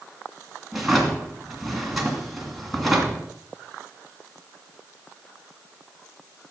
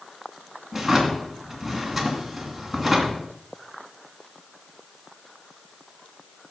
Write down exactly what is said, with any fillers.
(no speech)